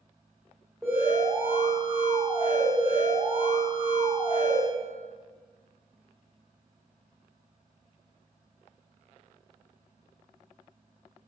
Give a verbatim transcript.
(no speech)